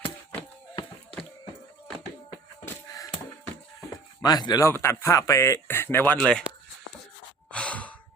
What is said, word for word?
มาเดี๋ยวเราตัดภาพไปในวัดเลย